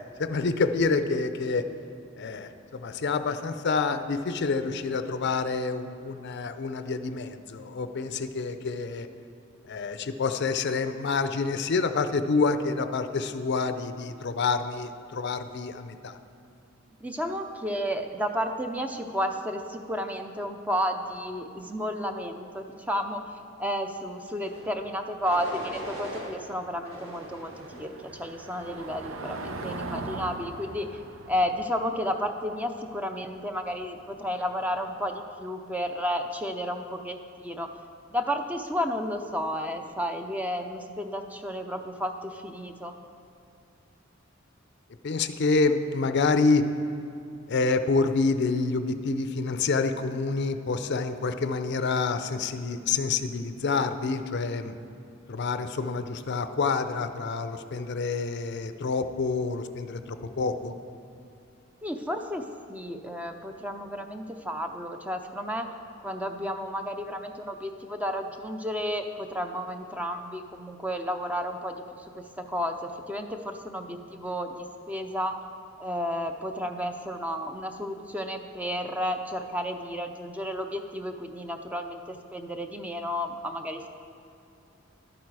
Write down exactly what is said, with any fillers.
sembra di capire che che, ehm, insomma sia abbastanza difficile riuscire a trovare un un una via di mezzo, o pensi che che, ehm, ci possa essere margine sia da parte tua che da parte sua di di trovarvi trovarvi a metà? Diciamo che da parte mia ci può essere sicuramente un po' di smollamento, diciamo, ehm, su su determinate cose. Mi rendo conto che io sono veramente molto, molto tirchia, cioè io sono a dei livelli veramente inimmaginabili, quindi, ehm, diciamo che da parte mia sicuramente magari potrei lavorare un po' di più per cedere un pochettino. Da parte sua non lo so, eh, sai, lui è uno spendaccione proprio fatto e finito. E pensi che magari, ehm, porvi degli obiettivi finanziari comuni possa in qualche maniera sensibi sensibilizzarvi? Cioè, trovare insomma una giusta quadra tra lo spendere troppo o lo spendere troppo poco? Sì, forse sì, ehm, potremmo veramente farlo. Cioè, secondo me quando abbiamo magari veramente un obiettivo da raggiungere, potremmo entrambi comunque lavorare un po' di più su queste cose. Effettivamente forse un obiettivo di spesa, ehm, potrebbe essere una una soluzione per cercare di raggiungere l'obiettivo e quindi naturalmente spendere di meno, ma magari s